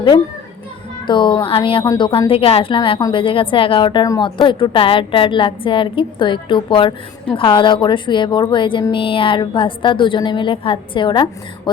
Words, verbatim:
তো আমি এখন দোকান থেকে আসলাম, এখন বেজে গেছে এগারোটার মতো, একটু টায়ার্ড টায়ার্ড লাগছে আর কি। তো একটু পর খাওয়া দাওয়া করে শুয়ে পড়বো। এই যে মেয়ে আর ভাস্তা দুজনে মিলে খাচ্ছে ওরা।